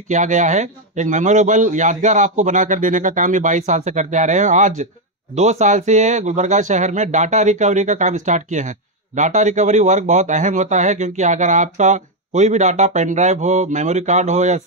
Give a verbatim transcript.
किया गया है। एक मेमोरेबल यादगार आपको बनाकर देने का काम ये बाईस साल से करते आ रहे हैं। आज दो साल से ये गुलबर्गा शहर में डाटा रिकवरी का काम स्टार्ट किए हैं। डाटा रिकवरी वर्क बहुत अहम होता है, क्योंकि अगर आपका कोई भी डाटा पेन ड्राइव हो, मेमोरी कार्ड हो या